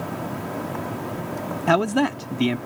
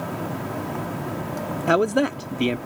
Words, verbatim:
How was that? The